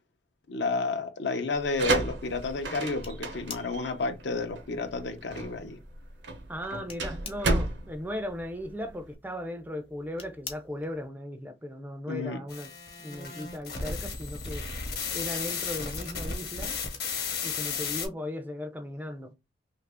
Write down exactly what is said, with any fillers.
la, la isla de, de los Piratas del Caribe, porque filmaron una parte de los Piratas del Caribe allí. Ah, mirá, no, no, no era una isla porque estaba dentro de Culebra, que ya Culebra es una isla, pero no, no era uh-huh. una, una islita ahí cerca, sino que era dentro de la misma isla y como te digo, podías llegar caminando.